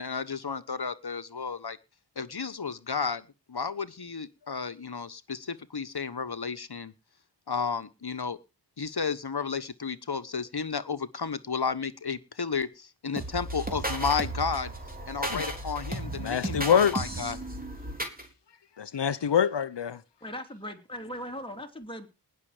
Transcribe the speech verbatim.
And I just want to throw it out there as well. Like, if Jesus was God, why would he, uh, you know, specifically say in Revelation, um, you know, he says in Revelation three twelve, says, him that overcometh will I make a pillar in the temple of my God, and I'll write upon him the nasty name words. Of my God. That's nasty work right there. Wait, that's a great, wait, wait, wait, hold on. That's a great,